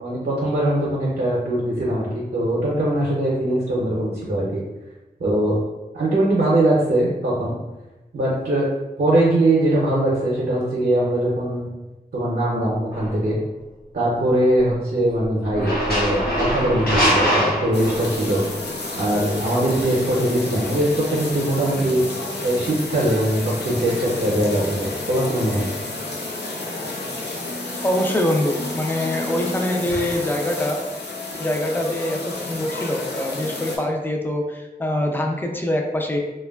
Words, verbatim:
মানে প্রথমবারের মতো কোনো একটা ট্যুর দিছিলাম আর কি, তো ওটার কারণে আসলে ফিলিংসটা অন্যরকম ছিল আর কি। তো আলটিমেটলি ভালোই লাগছে তখন। বাট পরে গিয়ে যেটা ভালো লাগছে সেটা হচ্ছে গিয়ে আমরা যখন তোমার নামলাম ওখান থেকে, তারপরে হচ্ছে মানে ভাই আহ, অসাধারণ ছিল আসলে। এত ওয়েস্টার ছিল। আর আমাদের যে স্পটে গেছিলাম ওই স্পটটা কিন্তু মোটামুটি আহ, শীতকালে মানে সবচেয়ে বেস্ট একটা জায়গা আসলে। তোমার কি মনে হয়? অবশ্যই বন্ধু, মানে ওইখানে যে জায়গাটা জায়গাটা যে এত সুন্দর ছিল, আহ, বিশেষ করে পাশ দিয়ে তো আহ, ধান ক্ষেত ছিল এক পাশে।